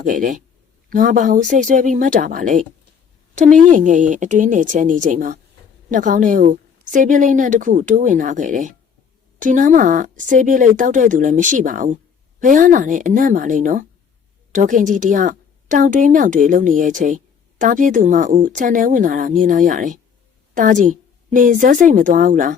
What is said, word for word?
ခဲ့တယ်ငါဘာလို့စိတ်ဆွဲပြီးမှတ်တာပါလဲထမင်းရင်ငယ်ရင်အတွင်းနဲ့ချမ်းနေချိန်မှာနှာခေါင်းထဲကိုဆေးပြလိမ့်နဲ့တစ်ခုတိုးဝင်လာခဲ့တယ်ဒီနားမှာဆေးပြလိမ့်တောက်တဲ့သူလည်းမရှိပါဘူးဘယ်ဟာလာနဲ့အနံ့ပါလိမ့်နော်ဒေါခင်ကြီးတယောက်တောင်တွင်းမြောက်တွေလုံနေရဲ့ချိန်တားပြည့်သူမဦးခြံထဲဝင်လာတာမြင်လာရတယ်တားကြီးနေဇက်စိတ်မသွားဘူးလား